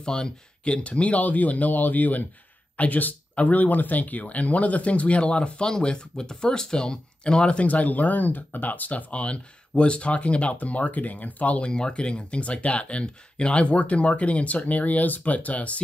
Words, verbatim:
fun getting to meet all of you and know all of you. And I just, I really want to thank you. And one of the things we had a lot of fun with, with the first film, and a lot of things I learned about stuff on, was talking about the marketing and following marketing and things like that. And, you know, I've worked in marketing in certain areas, but uh,